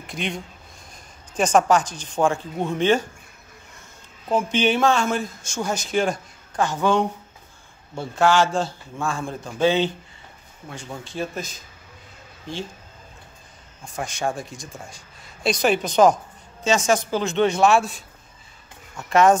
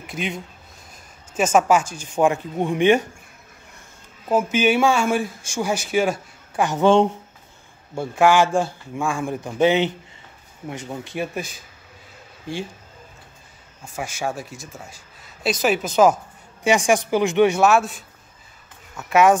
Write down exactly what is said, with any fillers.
Incrível. Tem essa parte de fora aqui gourmet, com pia em mármore, churrasqueira, carvão, bancada em mármore também, umas banquetas e a fachada aqui de trás. É isso aí, pessoal. Tem acesso pelos dois lados a casa.